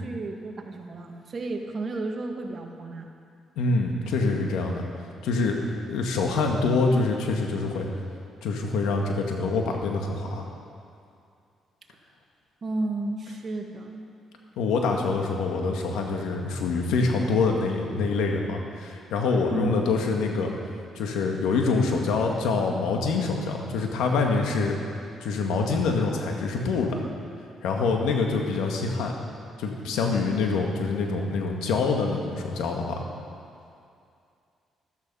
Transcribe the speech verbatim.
去就打球了，所以可能有的时候会比较滑。嗯，确实是这样的，就是手汗多，就是确实就是会，就是会让这个整个握把变得很好。嗯，是的。我打球的时候，我的手汗就是属于非常多的那那一类人嘛。然后我用的都是那个，就是有一种手胶叫毛巾手胶，就是它外面是就是毛巾的那种材质是布的，然后那个就比较吸汗，就相比于那种就是那种那种胶的那种手胶的话。